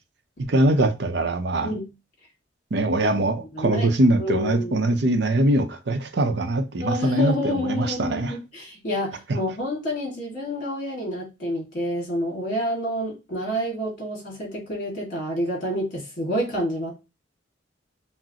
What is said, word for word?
行かなかったから、まあ、うんね、親もこの年になって同じ、同じ悩みを抱えてたのかなって今更になって思いましたね。いや、もう本当に自分が親になってみて、その親の習い事をさせてくれてたありがたみってすごい感じま